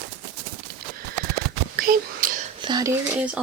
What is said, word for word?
Okay, that ear is all